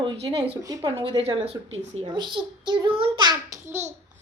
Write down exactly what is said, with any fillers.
होईची नाही सुट्टी, पण उद्याच्याला सुट्टी सी फिरून टाकली.